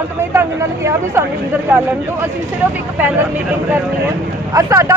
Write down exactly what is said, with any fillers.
ਮੈਂ ਢੰਗ ਨਾਲ ਕਿਹਾ ਵੀ ਸਾਨੂੰ ਅੰਦਰ ਚੱਲਣ ਦਿਓ, ਅਸੀਂ ਸਿਰਫ ਇੱਕ ਪੈਨਲ ਮੀਟਿੰਗ ਕਰਨੀ ਹੈ। ਸਾਡਾ